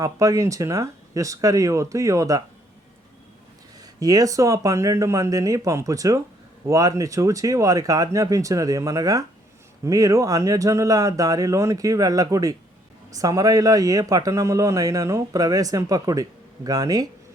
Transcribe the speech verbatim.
అప్పగించిన ఇస్కరియోతు యోధ. యేసు ఆ పన్నెండు మందిని పంపుచు వారిని చూచి వారికి ఆజ్ఞాపించినది ఏమనగా, మీరు అన్యజనుల దారిలోనికి వెళ్ళకుడి, సమరయుల ఏ పట్టణములోనైనను ప్రవేశింపకుడి, కానీ